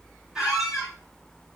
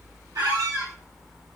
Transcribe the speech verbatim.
(no speech)